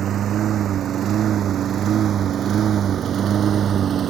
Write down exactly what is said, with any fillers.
(no speech)